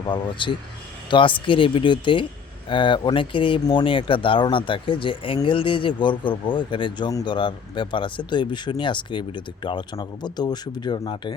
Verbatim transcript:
ভালো আছি। তো আজকের এই ভিডিওতে অনেকেরই মনে একটা ধারণা থাকে যে অ্যাঙ্গেল দিয়ে যে ঘর করব এখানে জং ধরার ব্যাপার আছে। তো এই বিষয় নিয়ে আজকের এই ভিডিওতে একটু আলোচনা করব। তো অবশ্যই ভিডিও না টেনে